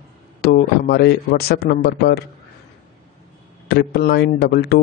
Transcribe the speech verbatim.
तो हमारे WhatsApp number पर ट्रिपल नाइन डबल टू